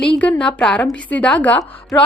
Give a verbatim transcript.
ಲೀಗನ್ನ ಪ್ರಾರಂಭಿಸಿದಾಗ